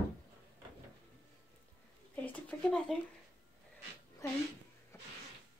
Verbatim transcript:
There's the freaking method. Okay.